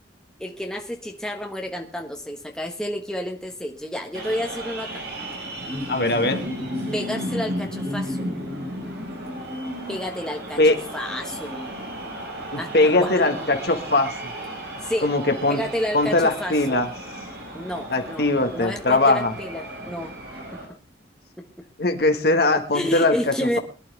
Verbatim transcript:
El que nace chicharra muere cantando seis. Acá ese es el equivalente de seis. Ya, yo te voy a decir uno acá. A ver, a ver. Pegársela al cachofazo. Pégatela al cachofazo. Pe Pégatela al cachofazo. Sí, como que pon, ponte las pilas. No. Actívate, no, no trabaja. Ponte las pilas, no. ¿Qué será? Ponte al cachofazo.